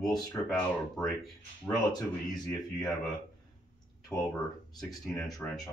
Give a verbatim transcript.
will strip out or break relatively easy if you have a twelve or sixteen inch wrench on.